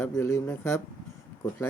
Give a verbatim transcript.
อย่าลืมนะครับกดไล